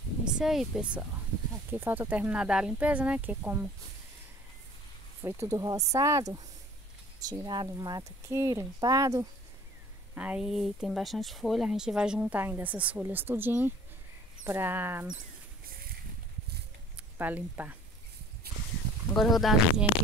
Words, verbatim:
Isso aí, pessoal. Aqui falta terminar da limpeza, né? Que como foi tudo roçado, tirado o mato aqui, limpado. Aí tem bastante folha, a gente vai juntar ainda essas folhas tudinho pra, pra limpar. Agora eu vou dar uma ajudinha aqui